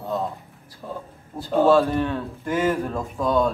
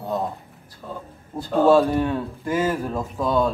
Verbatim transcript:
اه. وطبعا تيز الأبطال.